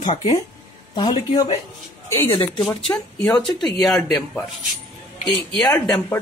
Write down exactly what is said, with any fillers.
থাকে তাহলে কি হবে, এই যে দেখতে পাচ্ছেন, ইহা হচ্ছে একটা এয়ার ড্যাম্পার। এই এয়ার ড্যাম্পার